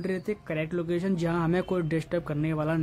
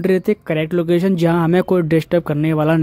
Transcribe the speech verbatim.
रहे थे correct location जहाँ हमें कोई डिस्टर्ब करने वाला